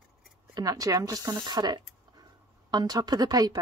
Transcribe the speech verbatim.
And actually I'm just going to cut it on top of the paper.